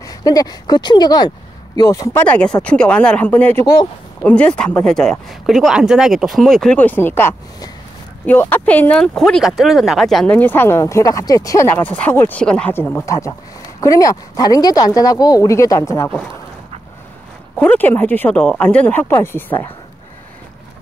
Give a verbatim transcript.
근데 그 충격은 요 손바닥에서 충격 완화를 한번 해주고 엄지에서도 한번 해줘요. 그리고 안전하게 또 손목이 걸고 있으니까 요 앞에 있는 고리가 떨어져 나가지 않는 이상은 개가 갑자기 튀어나가서 사고를 치거나 하지는 못하죠. 그러면 다른 개도 안전하고 우리 개도 안전하고 그렇게만 해주셔도 안전을 확보할 수 있어요.